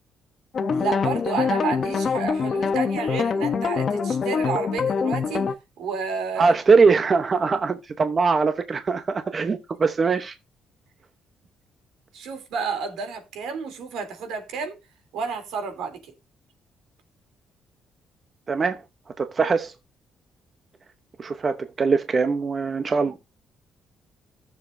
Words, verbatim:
لا برضو انا ما عنديش حلول تانية غير ان انت تشتري العربية دي دلوقتي و هشتري. انت طماعة على فكرة. بس ماشي. شوف بقى قدرها بكام وشوف هتاخدها بكام، وانا هتصرف بعد كده. تمام، هتتفحص وشوف هتتكلف كام وان شاء الله.